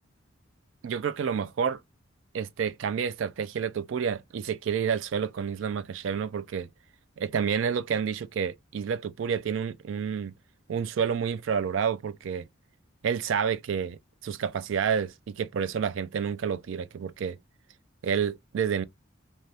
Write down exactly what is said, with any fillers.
Yo creo que a lo mejor este cambia de estrategia la Tupuria y se quiere ir al suelo con Isla Makhachev, ¿no? Porque eh, también es lo que han dicho que Isla Tupuria tiene un, un, un suelo muy infravalorado porque él sabe que sus capacidades y que por eso la gente nunca lo tira, que porque él desde